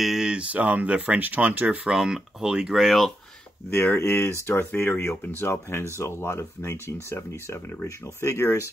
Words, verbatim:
is um, the French Taunter from Holy Grail. There is Darth Vader. He opens up, has a lot of nineteen seventy-seven original figures.